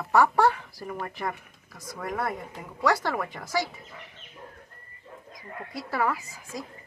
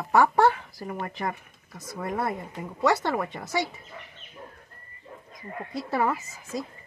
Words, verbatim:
papa, se le voy a echar cazuela, ya tengo puesta, le voy a echar aceite. Un poquito nada más, así.